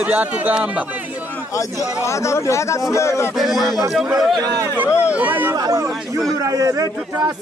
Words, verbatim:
byatugamba